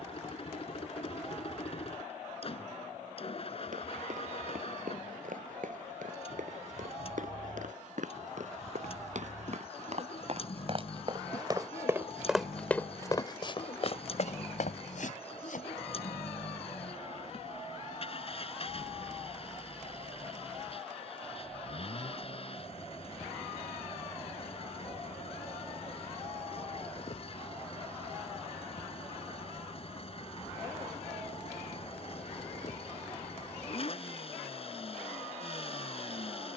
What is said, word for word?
(no speech)